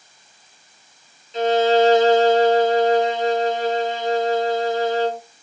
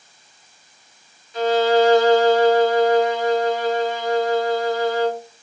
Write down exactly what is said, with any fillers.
(no speech)